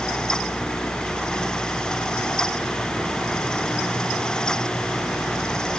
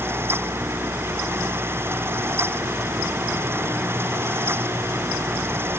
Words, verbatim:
(no speech)